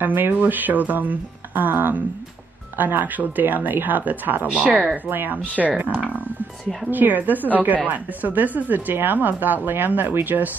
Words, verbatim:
and maybe we'll show them um, an actual dam that you have that's had a lot sure. of lambs. Sure. Um, let's see how, here, this is a okay. good one. So this is the dam of that lamb that we just